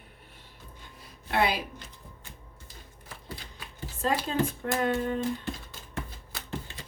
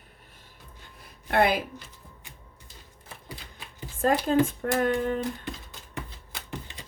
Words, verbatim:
All right. Second spread.